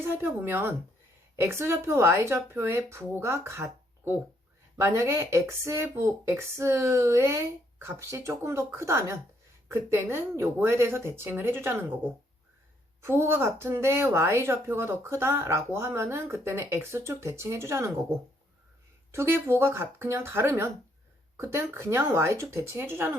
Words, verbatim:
살펴보면 X좌표, Y좌표의 부호가 같고 만약에 X의 부, X의 값이 조금 더 크다면 그때는 요거에 대해서 대칭을 해주자는 거고, 부호가 같은데 Y좌표가 더 크다라고 하면은 그때는 X축 대칭해주자는 거고, 두 개의 부호가 그냥 다르면 그때는 그냥 Y축 대칭해주자는